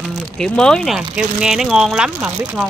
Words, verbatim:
kiểu mới nè, kêu nghe nó ngon lắm mà không biết ngon